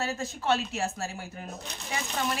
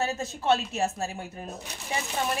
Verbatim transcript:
तशी क्वालिटी असणारी मैत्रिणींनो. त्याचप्रमाणे